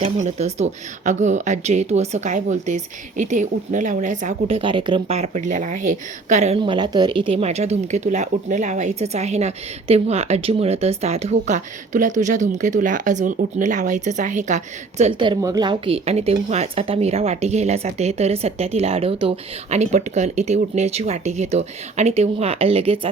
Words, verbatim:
आत्या म्हणत असतो, अगं आजी तू असं काय बोलतेस, इथे उठणं लावण्याचा कुठे कार्यक्रम पार पडलेला आहे, कारण मला तर इथे माझ्या धूमकेतूला उठणं लावायचंच आहे ना. तेव्हा आजी म्हणत असतात, हो का, तुला तुझ्या धूमकेतूला अजून उठणं लावायचंच आहे का, चल तर मग लाव की. आणि तेव्हाच आता मीरा वाटी घ्यायला जाते तर सत्या तिला अडवतो आणि पटकन इथे उठण्याची वाटी घेतो आणि तेव्हा लगेच